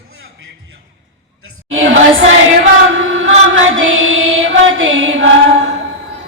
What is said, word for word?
सर्वं मम देव देव